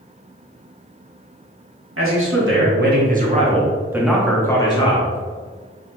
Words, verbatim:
As he stood there, waiting his arrival, the knocker caught his eye.